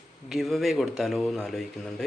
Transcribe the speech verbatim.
Give away കൊടുത്താലോ എന്ന് ആലോചിക്കുന്നുണ്ട്.